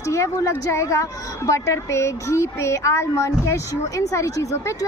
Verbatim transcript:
है वो लग जाएगा बटर पे, घी पे, आलमंड, कैश्यू, इन सारी चीज़ों पे